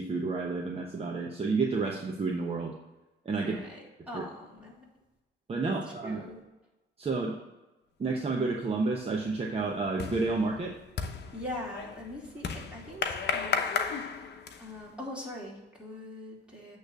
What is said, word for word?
food where I live, and that's about it. So you get the rest of the food in the world, and I get. Right. Oh. But no. Um, so next time I go to Columbus, I should check out uh, Good Ale Market. Yeah, let me see. I think it's. Um, oh, sorry. Good.